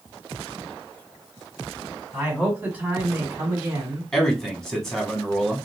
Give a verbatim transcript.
I hope the time may come again. Everything, said Savonarola.